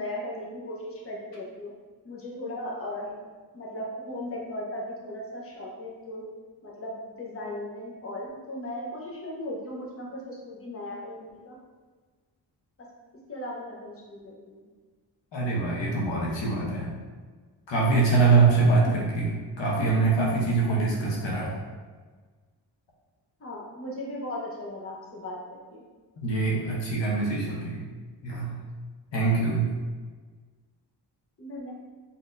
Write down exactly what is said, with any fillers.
नया करने की कोशिश करती रहती हूँ। मुझे थोड़ा अ, मतलब होम डेकोर का भी थोड़ा सा शौक है, तो मतलब डिजाइन एंड ऑल, तो मैं कोशिश करती रहती हूँ कुछ ना कुछ उसमें भी नया करने का। बस इसके अलावा मैं कुछ नहीं करती हूँ। अरे वाह, ये तो बहुत अच्छी बात है। काफ़ी अच्छा लगा आपसे बात करके। काफ़ी हमने काफ़ी चीज़ों को डिस्कस करा। हाँ, मुझे भी बहुत अच्छा लगा आपसे बात करके। ये एक अच्छी कन्वर्सेशन रही। Thank you. धन्यवाद।